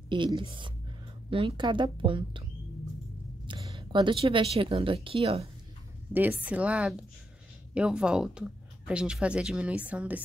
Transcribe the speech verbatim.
eles, um em cada ponto. Quando estiver chegando aqui, ó, desse lado, eu volto pra gente fazer a diminuição desse